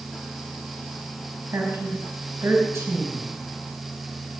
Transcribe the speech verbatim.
Chapter thirteen.